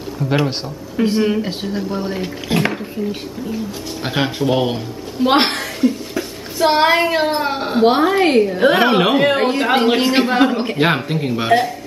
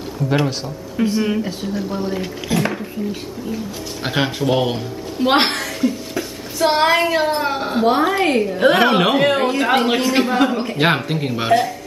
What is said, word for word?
Very so. Mm-hmm. It's just a bowl of egg. I need to finish eating. I can't swallow. Why? Why? Why? I don't know. Are you thinking about? Okay. Yeah, I'm thinking about it.